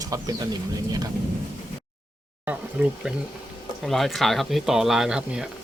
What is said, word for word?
ช็อตเป็นตะหนิมอะไรเงี้ยครับก็สรุปเป็นลายขายครับนี่ต่อลายนะครับเนี่ย